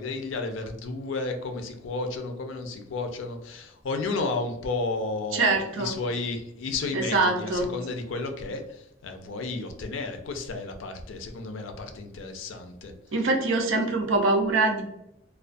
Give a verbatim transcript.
griglia le verdure, come si cuociono, come non si cuociono. Ognuno ha un po' certo. i suoi, i suoi esatto. metodi a seconda di quello che eh, vuoi ottenere. Questa è la parte, secondo me, la parte interessante. Infatti io ho sempre un po' paura di